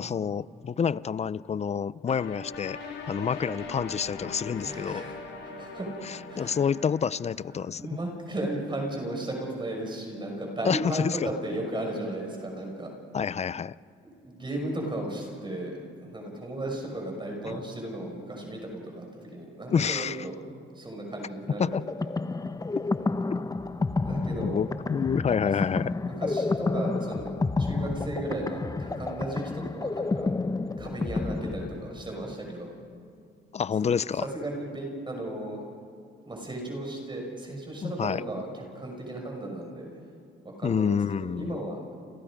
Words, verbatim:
その、僕なんかたまにこの、もやもやして、あの、枕にパンチしたりとかするんですけど、なんかそういったことはしないってことなんです？枕にパンチもしたことないですし、なんかあ、大ファンとかっ本当ですか？てよくあるじゃないですか。なんかはいはいはい。ゲームとかをしてて、なんか友達とかが大パンしてるのを昔見たことがあった時に、なんで俺とそんな感じになるんだろうと。だけど、僕、はいはいはいはい。昔とか、その中学生ぐらいの多感な時期とかはなんか壁に当たってたりとかしてましたけど、あ、本当ですか？さすがにべあのまあ、成長して、成長したのかはい。どうかは客観的な判断なんでわうーかんないんですけど、今ん。は